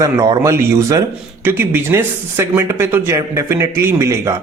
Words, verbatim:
Normal user, क्योंकि business segment पे तो डेफिनेटली मिलेगा।